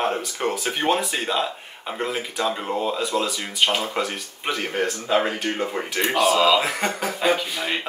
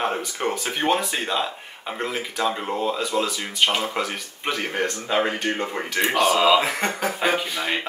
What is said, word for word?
It was cool. So if you want to see that, I'm going to link it down below, as well as Ewan's channel, because he's bloody amazing. I really do love what you do. Oh, so. Thank you, mate.